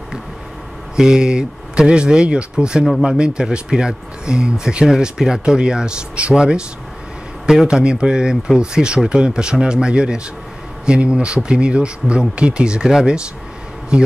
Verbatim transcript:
Eh, tres de ellos producen normalmente respira- infecciones respiratorias suaves, pero también pueden producir, sobre todo en personas mayores y en inmunosuprimidos, bronquitis graves